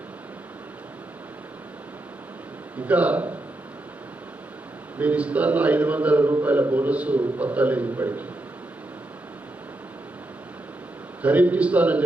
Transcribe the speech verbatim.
ఇంకా నేను ఇస్తాను ఐదు వందల రూపాయల బోనస్ పత్తాలేదు ఇప్పటికీ ఖరీఫ్కి ఇస్తానని